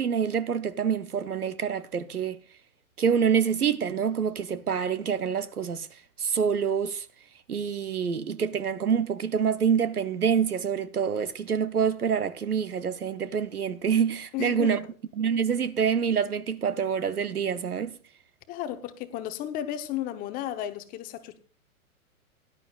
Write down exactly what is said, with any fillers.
Y el deporte también forman el carácter que, que uno necesita, ¿no? Como que se paren, que hagan las cosas solos y, y que tengan como un poquito más de independencia, sobre todo. Es que yo no puedo esperar a que mi hija ya sea independiente de alguna manera, no necesite de mí las veinticuatro horas del día, ¿sabes? Claro, porque cuando son bebés son una monada y los quieres